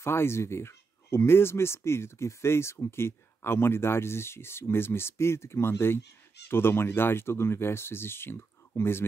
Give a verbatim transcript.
faz viver. O mesmo Espírito que fez com que a humanidade existisse. O mesmo Espírito que mantém toda a humanidade, todo o universo existindo. O mesmo